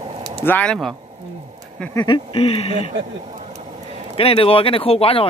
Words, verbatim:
Dai lắm hả? Ừ. Cái này được rồi, cái này khô quá rồi.